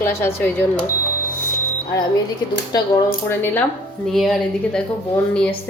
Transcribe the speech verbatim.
Class আছে ওই জন্য। আর আমি এদিকে দুধটা গরম করে নিলাম, নিয়ে আর এদিকে দেখো বোন নিয়ে এসছে